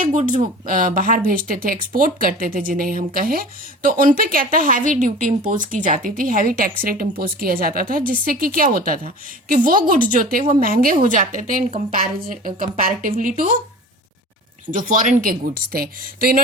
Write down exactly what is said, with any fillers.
Goods बाहर भेजते थे, एक्सपोर्ट करते थे जिन्हें हम कहें, तो उन पे कहता है हैवी ड्यूटी इम्पोज की जाती थी, हैवी टैक्स रेट इम्पोज किया जाता था, जिससे कि क्या होता था कि वो गुड्स जो थे वो महंगे हो जाते थे इन कंपैरिटिवली टू जो फॉरेन के गुड्स थे। तो इन्होंने